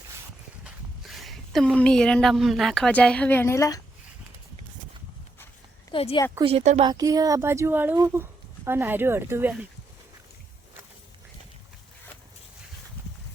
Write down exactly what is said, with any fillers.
તો મમ્મી એરંડા નાખવા જાય હવે અણેલા. તો હજી આખું ખેતર બાકી છે આ બાજુવાળું અને આર્યું અડધું વેણ્યું.